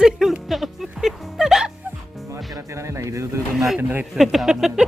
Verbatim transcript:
yung namin. Mga tira-tira nila, ilulutulutong natin direct sa ano nila.